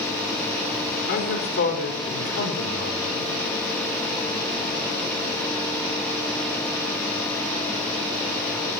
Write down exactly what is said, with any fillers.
I have started becoming